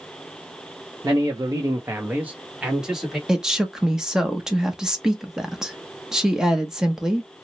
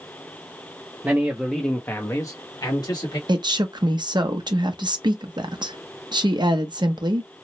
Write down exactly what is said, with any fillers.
Many of the leading families anticipate... It shook me so to have to speak of that. She added simply,